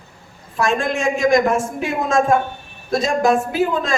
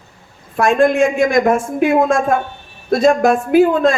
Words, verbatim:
final यज्ञ में भस्म भी होना था, तो जब भस्म भी होना